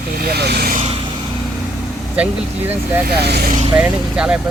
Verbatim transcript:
ఏరియాలో jungle clearance లేక ప్రయాణికులు చాలా ఇబ్బంది